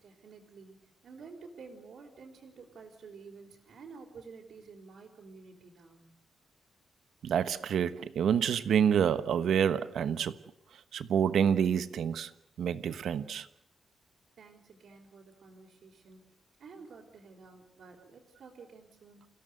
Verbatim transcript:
Definitely. I'm going to pay more attention to cultural events and opportunities in my community now. That's great. Even just being uh, aware and sup- supporting these things make difference. Thanks again for the conversation. I have got to head out, but let's talk again soon.